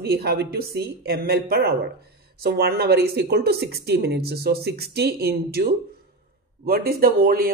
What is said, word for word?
we have to see ml per hour. So one hour is equal to sixty minutes. So sixty into, what is the volume?